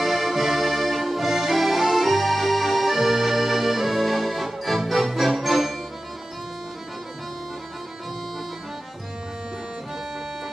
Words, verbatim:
(no speech)